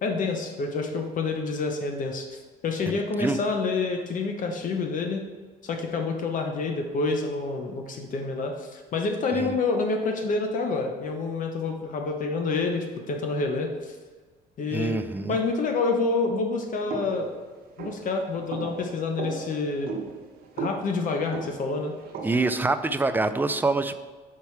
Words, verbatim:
É denso, eu acho que eu poderia dizer assim, é denso. Eu cheguei a começar a ler Crime e Castigo dele, só que acabou que eu larguei depois, eu não, não consegui terminar. Mas ele tá ali no meu, na minha prateleira até agora. Em algum momento eu vou acabar pegando ele, tipo, tentando reler. E, uhum. Mas muito legal, eu vou, vou buscar, buscar, vou dar uma pesquisada nesse Rápido e Devagar que você falou, né? Isso, Rápido e Devagar, duas formas de